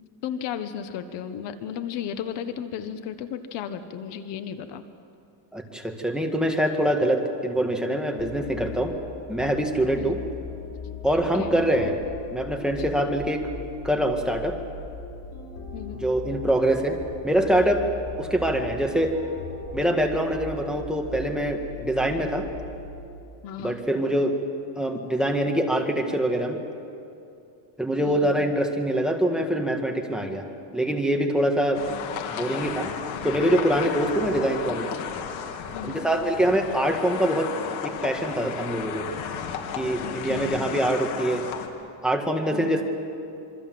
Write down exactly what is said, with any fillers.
तुम क्या बिजनेस करते हो? म- मतलब मुझे ये तो पता है कि तुम बिजनेस करते हो, बट क्या करते हो मुझे ये नहीं पता। अच्छा अच्छा, नहीं तुम्हें शायद थोड़ा गलत इन्फॉर्मेशन है, मैं बिजनेस नहीं करता हूँ। मैं अभी स्टूडेंट हूँ और हम ओके। कर रहे हैं, मैं अपने फ्रेंड्स के साथ मिलके एक कर रहा हूँ स्टार्टअप हम्म। जो इन प्रोग्रेस है। मेरा स्टार्टअप उसके बारे में है, जैसे मेरा बैकग्राउंड अगर मैं बताऊँ तो पहले मैं डिज़ाइन में था, हाँ हाँ। बट फिर मुझे डिज़ाइन यानी कि आर्किटेक्चर वगैरह में फिर मुझे वो ज़्यादा इंटरेस्टिंग नहीं लगा, तो मैं फिर मैथमेटिक्स में आ गया। लेकिन ये भी थोड़ा सा बोरिंग ही था। तो मेरे जो पुराने दोस्त थे ना डिज़ाइन फॉर्म में, उनके साथ मिलके हमें आर्ट फॉर्म का बहुत एक पैशन था हम लोगों को, कि इंडिया में जहाँ भी आर्ट होती है, art form in the sense